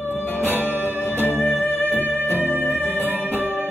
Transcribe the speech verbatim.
(no speech)